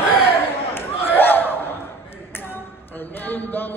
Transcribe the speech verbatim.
Her name,